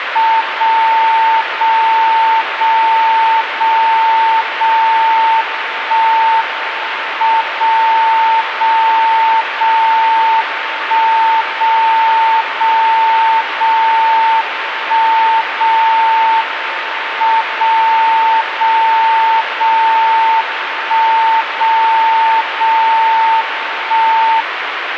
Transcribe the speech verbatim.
(no speech)